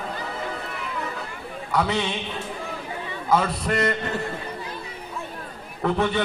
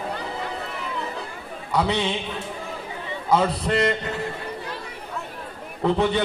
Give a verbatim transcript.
আমি আর্টসে উপজেলা